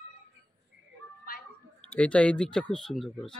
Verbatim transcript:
এইটা এই দিকটা খুব সুন্দর করেছে।